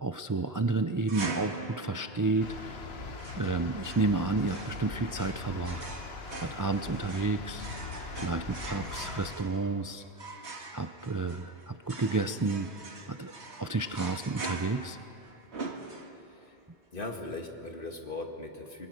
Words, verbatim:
auf so anderen Ebenen auch gut versteht. Ähm, ich nehme an, ihr habt bestimmt viel Zeit verbracht, wart abends unterwegs, vielleicht mit Pubs, Restaurants, habt, äh, habt gut gegessen, wart auf den Straßen unterwegs. Ja, vielleicht, weil du das Wort Metaphysis